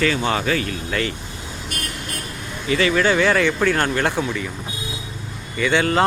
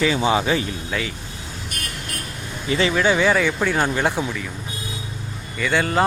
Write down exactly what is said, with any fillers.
நிச்சயமாக இல்லை. இதைவிட வேற எப்படி நான் விளக்க முடியும்? எதெல்லாம்